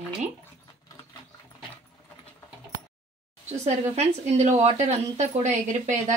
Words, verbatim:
చూసారుగా ఫ్రెండ్స్, ఇందులో వాటర్ అంతా కూడా ఎగిరిపోయేదా